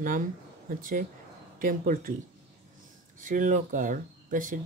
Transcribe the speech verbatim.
নাম হচ্ছে temple tree. শ্রীলঙ্কার প্রেসিডেন্ট